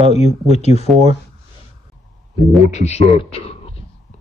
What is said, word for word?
about you with you for. What is that?